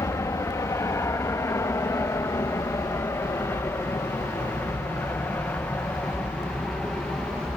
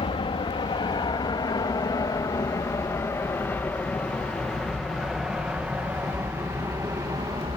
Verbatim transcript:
(no speech)